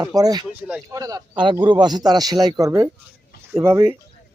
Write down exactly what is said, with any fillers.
তারপরে আর গ্রুপ আছে তারা সেলাই করবে। এভাবেই